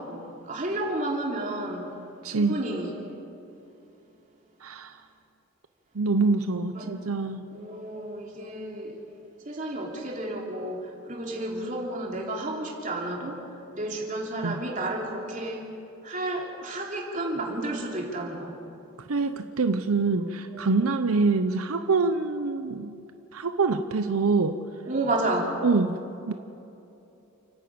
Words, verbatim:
그러니까 하려고만 하면 충분히 음. 너무 무서워 진짜. 어, 이게 세상이 어떻게 되려고. 그리고 제일 무서운 거는 내가 하고 싶지 않아도 내 주변 사람이 나를 그렇게 할, 하게끔 만들 수도 있다는 거. 그래 그때 무슨 강남에 무슨 학원 학원 앞에서 오 맞아. 어